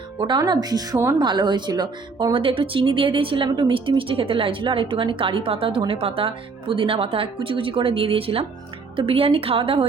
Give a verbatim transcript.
ওটাও না ভীষণ ভালো হয়েছিল। ওর মধ্যে একটু চিনি দিয়ে দিয়েছিলাম, একটু মিষ্টি মিষ্টি খেতে লাগছিলো, আর একটুখানি কারি পাতা, ধনে পাতা, পুদিনা পাতা কুচি কুচি করে দিয়ে দিয়েছিলাম। তো বিরিয়ানি খাওয়া দাওয়া